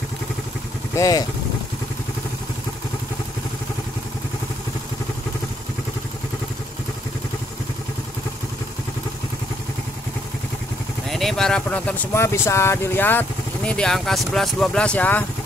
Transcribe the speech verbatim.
Oke. Nah ini para penonton semua bisa dilihat, ini di angka sebelas dua belas ya.